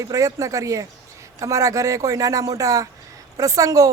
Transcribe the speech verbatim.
પ્રયત્ન કરીએ. તમારા ઘરે કોઈ નાના મોટા પ્રસંગો